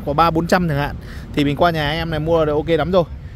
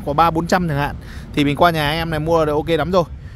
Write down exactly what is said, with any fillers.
có ba bốn trăm chẳng hạn, thì mình qua nhà anh em này mua là ok lắm rồi.